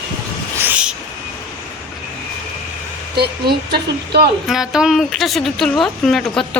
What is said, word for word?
মুখটা শুধু তোল না, তোমার মুখটা শুধু তুলবো, তুমি একটু করতে